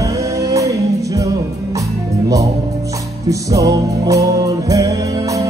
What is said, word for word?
Angel lost to someone else.